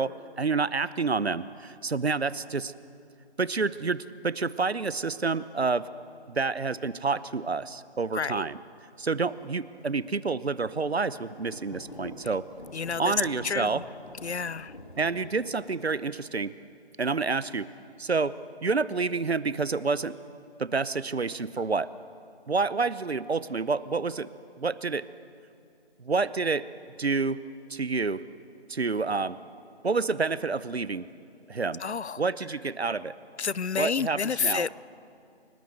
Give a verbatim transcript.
and you're not acting on them. So man, that's just, but you're, you're, but you're fighting a system of that has been taught to us over right. time. So don't you, I mean, people live their whole lives with missing this point. So you know, honor yourself. True. Yeah. And you did something very interesting, and I'm going to ask you. So you end up leaving him because it wasn't the best situation for what? Why, why did you leave him? Ultimately, what, what was it? What did it, what did it do to you to, um, what was the benefit of leaving him? Oh, what did you get out of it? The main benefit, now?